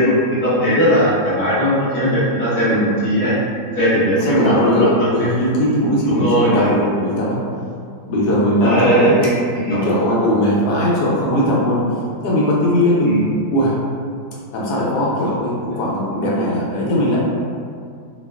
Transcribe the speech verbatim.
Begitu berbeda yang ada kuncinya ketika saya benci ya, saya Saya tiba-tiba tahu itu loh, aktif Duh cái túi gì ngày xưa Google cài gitu. được biết tập á. Bình thường mình bật cái đấy, Baik, mình, mhm. kiểu, ôi, tủ mệt vãi chưởng không biết tập luôn. Thế là mình bật ti vi lên mình uầy, làm sao để có, kiểu, cái cái quả cầu đẹp này nhỉ? Đấy, thế mình lại